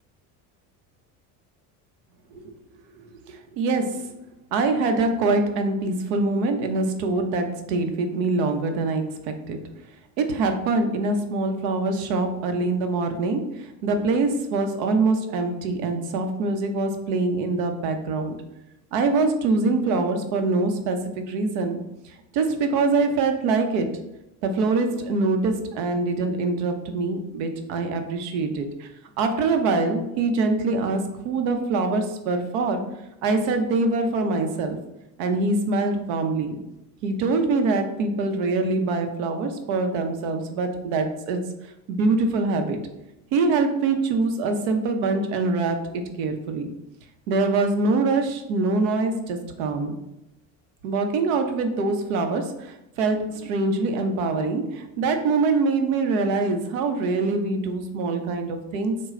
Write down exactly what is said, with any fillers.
Yes, I had a quiet and peaceful moment in a store that stayed with me longer than I expected. It happened in a small flower shop early in the morning. The place was almost empty and soft music was playing in the background. I was choosing flowers for no specific reason, just because I felt like it. The florist noticed and didn't interrupt me, which I appreciated. After a while, he gently asked who the flowers were for. I said they were for myself, and he smiled warmly. He told me that people rarely buy flowers for themselves, but that's its beautiful habit. He helped me choose a simple bunch and wrapped it carefully. There was no rush, no noise, just calm. Walking out with those flowers felt strangely empowering. That moment made me realize how rarely we do small kind of things